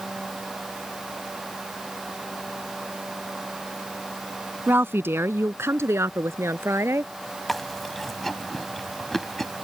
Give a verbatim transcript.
Ralphie dear, you'll come to the opera with me on Friday?